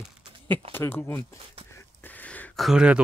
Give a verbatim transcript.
결국은 그래도